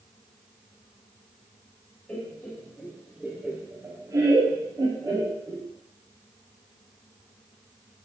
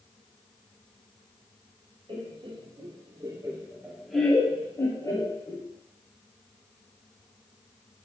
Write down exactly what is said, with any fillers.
(no speech)